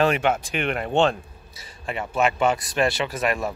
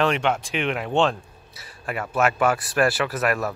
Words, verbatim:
I only bought two and I won. I got Black Box Special because I love